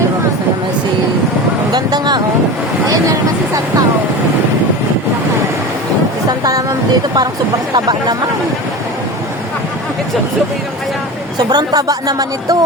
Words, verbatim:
Lumabas na naman si... Ang ganda nga, oh. Ayun na naman si Santa, oh. Si Santa naman dito parang sobrang taba naman. Sobrang taba naman ito.